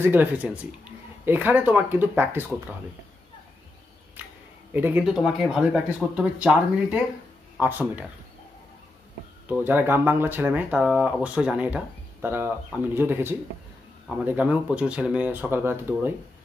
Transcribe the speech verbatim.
Physical efficiency, এখানে তোমাকে কিন্তু প্র্যাকটিস করতে হবে। এটা কিন্তু তোমাকে ভালোই প্র্যাকটিস করতে হবে। চার মিনিটে আটশো মিটার। তো যারা গ্রাম বাংলার ছেলেমেয়ে তারা অবশ্যই জানে এটা, তারা আমি নিজেও দেখেছি, আমাদের গ্রামেও প্রচুর ছেলেমেয়ে সকালবেলাতে দৌড়ায়।